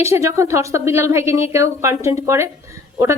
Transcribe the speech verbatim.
এসে যখন thoughts of Billal ভাইকে নিয়ে কেউ কন্টেন্ট করে ওটা